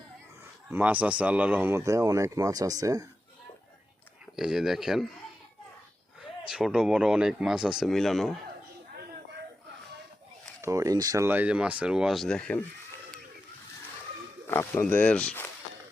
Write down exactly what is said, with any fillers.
মাছ আছে আল্লাহর রহমতে, অনেক মাছ আছে। এই যে দেখেন ছোট বড় অনেক মাছ আছে মিলানো। তো ইনশাল্লাহ এই যে মাছের ওয়াশ দেখেন, আপনাদের